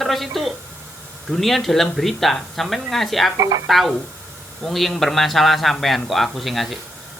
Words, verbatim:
terus itu dunia dalam berita. Sampean ngasih aku tahu wong yang bermasalah sampean kok aku sing ngasih